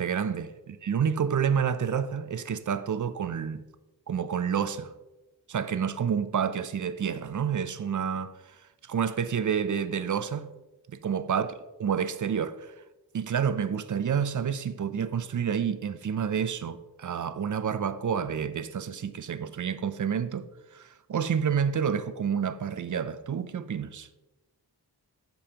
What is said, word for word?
de grande. El único problema de la terraza es que está todo con, como con losa. O sea, que no es como un patio así de tierra, ¿no? Es una, es como una especie de, de- de losa, de como patio, como de exterior. Y claro, me gustaría saber si podría construir ahí, encima de eso, ah, una barbacoa de, de estas así que se construyen con cemento, o simplemente lo dejo como una parrillada. ¿Tú qué opinas?